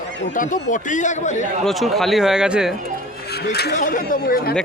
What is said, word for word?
ওটা তো বটেই একবারে প্রচুর খালি হয়ে গেছে।